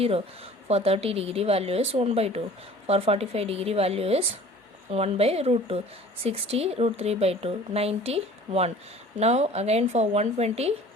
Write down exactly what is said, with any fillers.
zero. For thirty degree value is one by two. For forty-five degree value is one by root two. sixty root three by two. ninety-one. Now again for one twenty